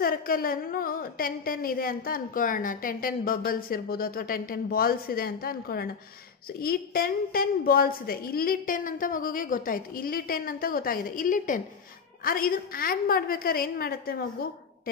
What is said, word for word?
ಸರ್ಕಲನ್ನು ten ten ಇದೆ ಅಂತ ಅಂದ್ಕೊಳ್ಳೋಣ. Ten ten bubbles ಇರ್ಬೋದು ಅಥವಾ ಟೆನ್ ಟೆನ್ ಬಾಲ್ಸ್ ಇದೆ ಅಂತ ಅಂದ್ಕೊಳ್ಳೋಣ. ಸೊ ಈ ಟೆನ್ ಟೆನ್ ಬಾಲ್ಸ್ ಇದೆ, ಇಲ್ಲಿ ಟೆನ್ ಅಂತ ಮಗುಗೆ ಗೊತ್ತಾಯಿತು, ಇಲ್ಲಿ ಟೆನ್ ಅಂತ ಗೊತ್ತಾಗಿದೆ, ಇಲ್ಲಿ ಟೆನ್. ಆದ್ರೆ ಇದನ್ನು ಆ್ಯಡ್ ಮಾಡ್ಬೇಕಾದ್ರೆ ಏನು ಮಾಡುತ್ತೆ ಮಗು?